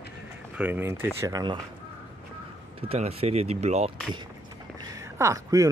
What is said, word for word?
Probabilmente c'erano tutta una serie di blocchi. Ah, qui